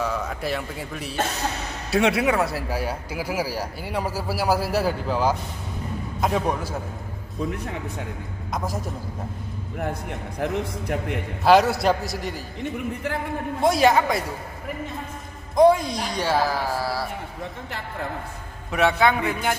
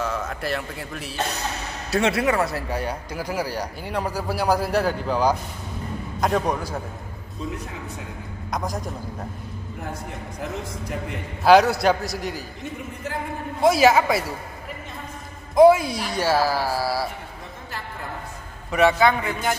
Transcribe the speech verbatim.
uh, ada yang pengen beli, dengar-dengar Mas Hendra ya, dengar-dengar ya. Ini nomor teleponnya Mas Hendra ada di bawah. Ada bonus katanya. Bonus sangat besar ini. Apa saja Mas Hendra? Rahasia Mas, harus japri aja. Harus japri sendiri. Ini belum diterangkan tadi Mas. Oh iya, apa itu? Remnya Mas. Oh iya. Belakang capra Mas. Belakang remnya